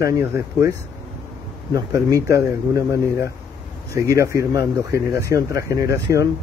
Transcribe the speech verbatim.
años después nos permita de alguna manera seguir afirmando generación tras generación